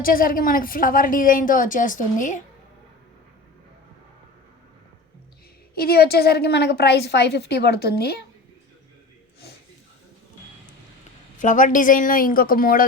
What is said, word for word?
వచ్చేసరికి మనకి ఫ్లవర్ డిజైన్తో వచ్చేస్తుంది. ఇది వచ్చేసరికి మనకు ప్రైస్ ఫైవ్ ఫిఫ్టీ పడుతుంది. ఫ్లవర్ డిజైన్లో ఇంకొక మోడల్